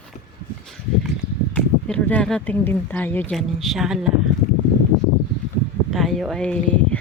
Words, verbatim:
Pero darating din tayo dyan, inshallah. Tayo ay